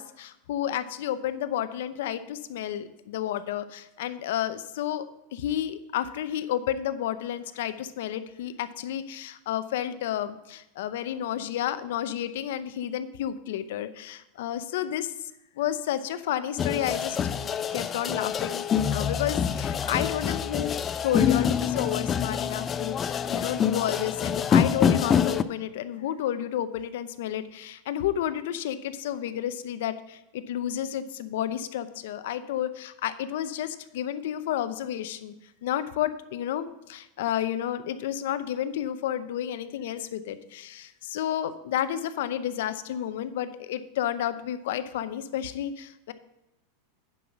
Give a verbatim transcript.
who actually opened the bottle and tried to smell the water. And uh, so he, after he opened the bottle and tried to smell it, he actually uh, felt uh, uh, very nausea nauseating, and he then puked later. Uh, so this was such a funny story. I just kept on laughing uh, because I know that he told you he's so over smart enough to you know do all this, and I told you not to open it, and who told you to open it and smell it, and who told you to shake it so vigorously that it loses its body structure. I told I, it was just given to you for observation, not for you know uh, you know it was not given to you for doing anything else with it. So that is a funny disaster moment, but it turned out to be quite funny, especially